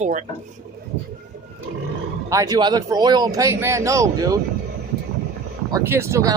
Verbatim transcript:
for it. I do. I look for oil and paint, man. No, dude. Our kids still got